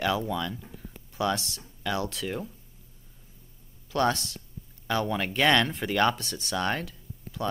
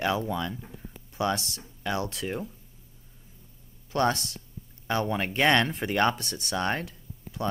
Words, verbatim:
L one plus L two plus L one again for the opposite side